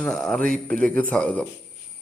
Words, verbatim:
അറിയിപ്പിലേക്ക് സ്വാഗതം.